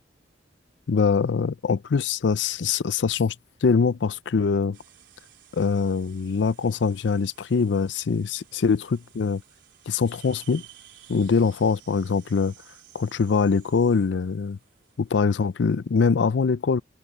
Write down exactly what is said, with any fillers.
Bah, en plus, ça, ça, ça change tellement parce que euh, euh, là, quand ça me vient à l'esprit, bah, c'est, c'est, c'est les trucs euh, qui sont transmis dès l'enfance. Par exemple, euh, quand tu vas à l'école, euh, ou par exemple, même avant l'école.